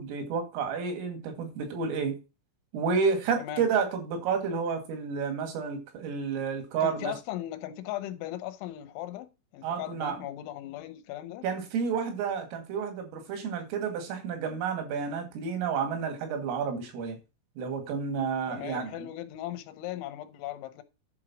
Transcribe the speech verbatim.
كنت يتوقع ايه انت كنت بتقول ايه، وخدت تمام. كده تطبيقات اللي هو في ال- مثلا الك- ال- كان الكار في مثلا. اصلا كان في قاعده بيانات اصلا للحوار ده، يعني في اه قاعده بيانات كنا موجوده اونلاين الكلام ده. كان في واحده كان في واحده بروفيشنال كده، بس احنا جمعنا بيانات لينا وعملنا الحاجه بالعربي شويه، اللي هو كنا تمام، يعني. حلو جدا. اه مش هتلاقي معلومات بالعربي، هتلاقي